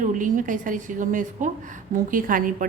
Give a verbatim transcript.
Ruling में कई सारी चीज़ों में इसको मुंह की खानी पड़ी।